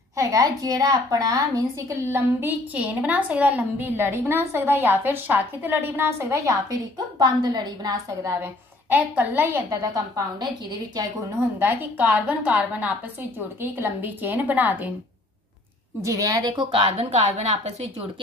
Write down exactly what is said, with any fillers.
हैगा जेड़ा अपना मीनस एक लंबी चेन बना सकता, लंबी लड़ी बना सकता, या फिर शाखित लड़ी बना सकता, या फिर एक बंद लड़ी बना सकता है। यह कला ही इदा का कंपाउंड है जिहदे विच यह गुण होंदा है कि कार्बन कार्बन आपस में जुड़ के एक लंबी चेन बना देन। जिवें देखो कार्बन कार्बन आपस में जुड़ के